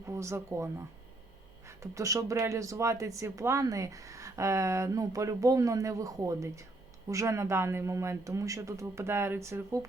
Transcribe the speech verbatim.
закону. Тобто, щоб реалізувати ці плани, ну, полюбовно не виходить уже на даний момент, тому що тут випадає рицарь кубків.